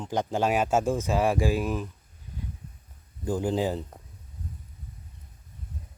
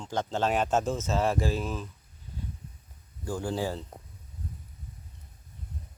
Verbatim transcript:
Flat na lang yata doon sa gawing dulo na yun.